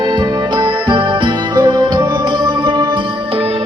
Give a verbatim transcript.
(no speech)